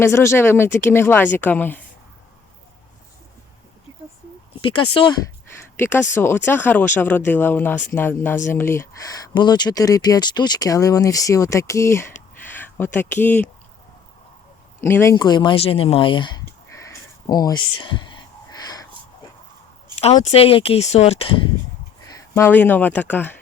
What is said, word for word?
З рожевими такими глазиками. Пікасо? Пікасо. Оця хороша вродила у нас на, на землі. Було чотири-п'ять штучки, але вони всі отакі, отакі. Міленької майже немає. Ось. А оце який сорт? Малинова така.